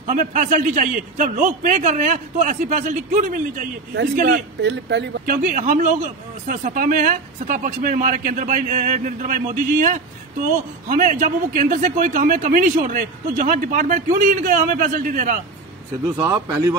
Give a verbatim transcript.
हमें फैसिलिटी चाहिए। जब लोग पे कर रहे हैं तो ऐसी फैसिलिटी क्यों नहीं मिलनी चाहिए? इसके लिए पहली, पहली बार क्योंकि हम लोग सत्ता में है, सत्ता पक्ष में हमारे केंद्र भाई नरेंद्र भाई मोदी जी हैं, तो हमें जब वो केंद्र से कोई हमें कमी नहीं छोड़ रहे तो जहाँ डिपार्टमेंट क्यों नहीं हमें फैसिलिटी दे रहा? सिद्धू साहब पहली बार